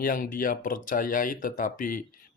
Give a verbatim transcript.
yang dia percayai tetapi